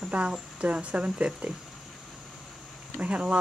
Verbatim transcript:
about uh, seven fifty. We had a lot